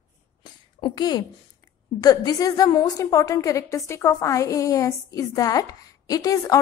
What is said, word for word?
Okay, the, this is the most important characteristic of I A S, is that it is